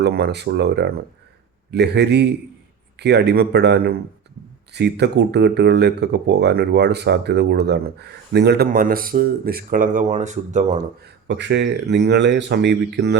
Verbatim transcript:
ഉള്ള മനസ്സുള്ളവരാണ്. ലഹരിക്ക് അടിമപ്പെടാനും ചീത്ത കൂട്ടുകെട്ടുകളിലേക്കൊക്കെ പോകാൻ ഒരുപാട് സാധ്യത കൂടുതലാണ്. നിങ്ങളുടെ മനസ്സ് നിഷ്കളങ്കമാണ്, ശുദ്ധമാണ്. പക്ഷേ നിങ്ങളെ സമീപിക്കുന്ന